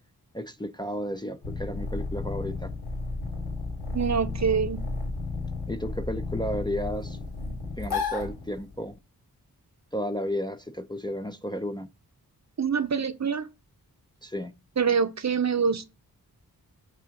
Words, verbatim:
explicado, decía porque era mi película favorita. Ok. ¿Y tú qué película verías, digamos, todo el tiempo, toda la vida, si te pusieran a escoger una? Una película, Sí. creo que me gusta.